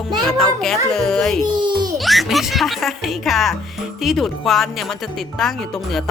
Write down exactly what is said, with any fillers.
เตาแก๊สเลยไม่ใช่ค่ะที่ดูดควันเนี่ยมันจะติดตั้งอยู่ตรงเหนือ